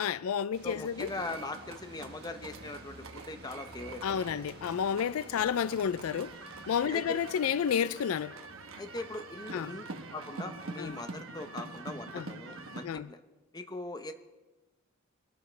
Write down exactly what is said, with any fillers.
ఆ! మా mummy so, చేసేది ముఖ్యంగా నాకు తెలిసి మీ అమ్మగారు చేసినటువంటి ఫుడ్డే చాలా ఫేవరెట్ అనుకుంటా. అవునండి. ఆ! మా మమ్మీ అయితే చాలా మంచిగా వండుతారు. మా మమ్మీ అయితే దగ్గర నుంచి నేను కూడా నేర్చుకున్నాను. అయితే ఇప్పుడు ఇన్ ఆ! ఇంట్లో కాకుండా మీ ఆ! మదర్‌తో కాకుండా ఆ! వంటకము ఆ! నచ్చిన మీకు ఎ